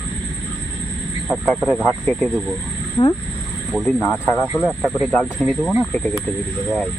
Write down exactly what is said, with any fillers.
একটা করে ঘাট কেটে দেবো। হুম, বলি না ছাড়া হলে একটা করে জাল ছিঁড়ে দেবো না, কেটে কেটে বেরিয়ে যাবে।